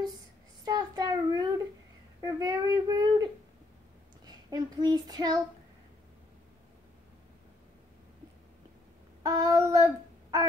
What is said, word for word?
stuff that are rude or very rude. And please tell all of